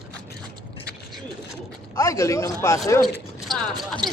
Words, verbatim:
Ay, galing ng pasa yun.